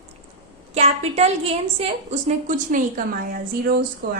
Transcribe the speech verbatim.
capital gain से उसने कुछ नहीं कमाया, जीरो उसको